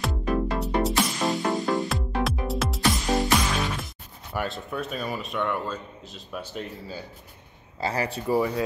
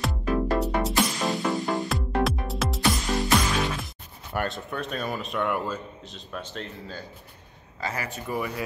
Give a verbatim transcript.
All right, so first thing I want to start out with is just by stating that I had to go ahead